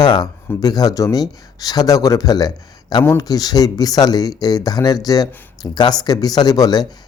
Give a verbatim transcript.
বিঘা জমি সাদা করে ফেলে। এমনকি সেই বিচালি, এই ধানের যে গাছকে বিচালি বলে,